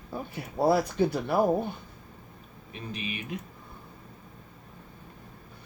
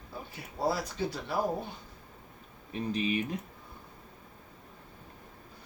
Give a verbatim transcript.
Okay, well that's good to know. Indeed.